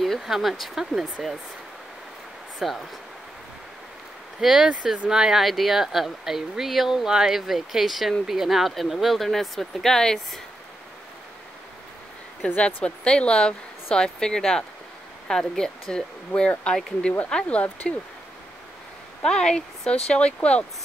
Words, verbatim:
you how much fun this is. So this is my idea of a real live vacation, being out in the wilderness with the guys, because that's what they love. So I figured out how to get to where I can do what I love too. Bye. So Shelly Quilts.